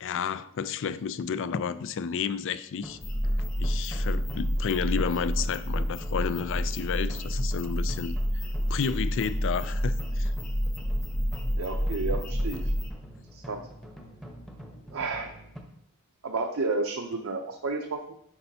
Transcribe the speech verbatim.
Ja, hört sich vielleicht ein bisschen blöd an, aber ein bisschen nebensächlich. Ich verbringe dann lieber meine Zeit mit meiner Freundin und reise die Welt. Das ist dann so ein bisschen Priorität da. Ja, okay, ja, verstehe ich. Interessant. Aber habt ihr schon so eine Auswahl getroffen?